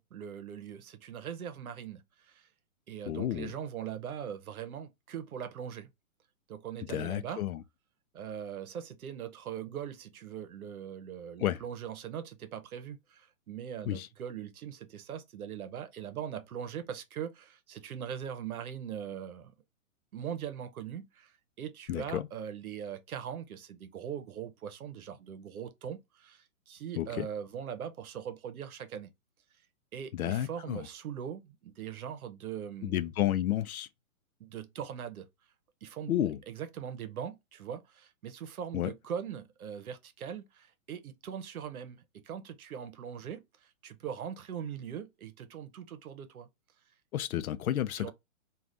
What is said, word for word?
le le lieu. C'est une réserve marine et heu, donc les Oh! gens vont là-bas, heu, vraiment que pour la plongée. Donc on est allés là-bas, D'accord. heu, ça c'était notre goal si tu veux. Le le la Ouais. plongée en cénote, c'était pas prévu, mais heu, notre Oui. goal ultime, c'était ça, c'était d'aller là-bas et là-bas, on a plongé parce que c'est une réserve marine, heu, mondialement connue et tu as, D'accord. heu, les, heu, carangues, c'est des gros, gros poissons, des genres de gros thons qui, OK. heu, vont là-bas pour se reproduire chaque année et ils forment D'accord. sous l'eau des genres de, mmh Des bancs immenses? de tornades. Ils font Oh! exactement des bancs, tu vois? Mais sous forme de Ouais. cône, heu, vertical et ils tournent sur eux-mêmes et quand tu es en plongée, tu peux rentrer au milieu et ils te tournent tout autour de toi. Oh, ça doit être incroyable ça q sur